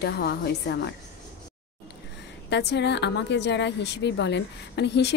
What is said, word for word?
এটা হওয়া হয়েছে আমার। তাছাড়া আমাকে যারা হিসেবি বলেন, মানে হিসেব